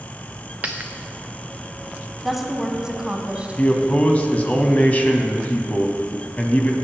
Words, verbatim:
Thus the work was accomplished. He opposed his own nation and people, and even